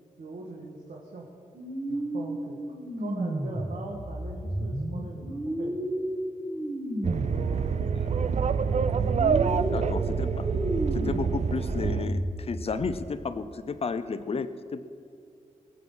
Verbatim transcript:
有de l'illustration. Donc, quand on arrivait là-bas, on allait juste demander de couper. D'accord, c'était pas. C'était beaucoup plus les, les amis, c'était pas beaucoup, c'était pas avec les collègues.